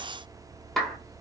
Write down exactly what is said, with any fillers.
(no speech)